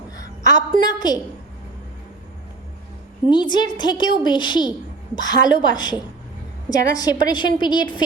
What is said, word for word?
আপনাকে নিজের থেকেও বেশি ভালোবাসে, যারা সেপারেশন পিরিয়ড